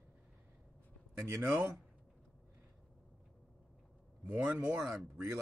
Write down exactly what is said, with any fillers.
And you know, more and more I'm realizing